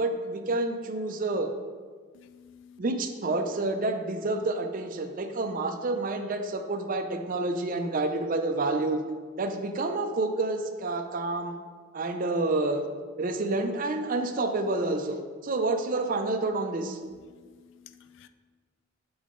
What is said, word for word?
but we can choose uh, which thoughts uh, that deserve the attention, like a mastermind that supports by technology and guided by the values, that's become a focus, ca- calm, and uh, resilient and unstoppable also. So what's your final thought on this?